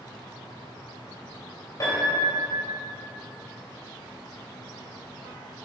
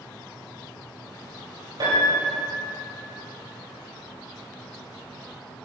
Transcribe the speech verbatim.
(no speech)